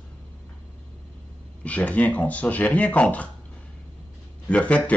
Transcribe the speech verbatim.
J'ai rien contre ça. J'ai rien contre le fait que